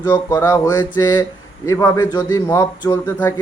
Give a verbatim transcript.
যোগ করা হয়েছে। এভাবে যদি মব চলতে থাকে